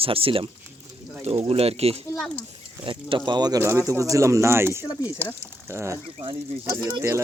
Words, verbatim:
ছাড়ছিলাম তো ওগুলো আর কি একটা পাওয়া গেল, আমি তো বুঝছিলাম নাই।